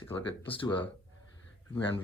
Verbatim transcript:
take a look at, let's do a grand